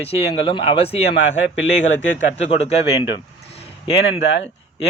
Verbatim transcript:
விஷயங்களும் அவசியமாக பிள்ளைகளுக்கு கற்றுக் கொடுக்க வேண்டும். ஏனென்றால்